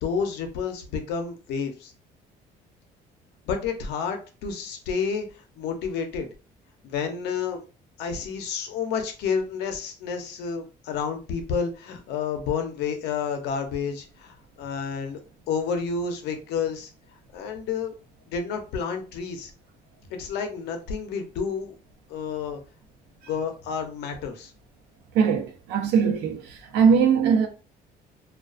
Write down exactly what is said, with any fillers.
those ripples become waves. But it's hard to stay motivated when uh, I see so much carelessness uh, around people, uh, burn wa- uh, garbage and overuse vehicles and uh, did not plant trees. It's like nothing we do uh, go, or matters. Correct, absolutely. I mean, uh,